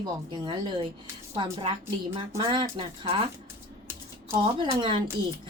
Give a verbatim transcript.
บอกอย่างนั้นเลยความรักดีมากๆนะคะขอพลังงานอีก